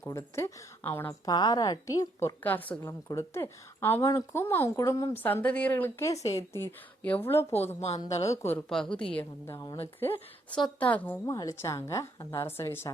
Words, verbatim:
கொடுத்து அவனை பாராட்டி பொற்காசுகளும் கொடுத்து அவனுக்கும் அவன் குடும்பம் சந்ததியர்களுக்கே சேர்த்து எவ்வளோ போதுமோ அந்த அளவுக்கு ஒரு பகுதியை வந்து அவனுக்கு சொத்தாகவும் அளித்தாங்க அந்த அரசவை சாலை.